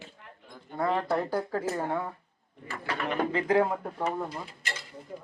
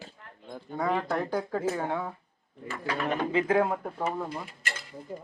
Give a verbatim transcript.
ನಾ ಟೈಟ್ ಆಗಿ ಕಟ್ರಿ ಅಣ್ಣ ಬಿದ್ರೆ ಮತ್ತೆ ಪ್ರಾಬ್ಲಮ್